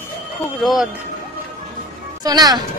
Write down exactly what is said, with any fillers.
খুব রোদ। সোনা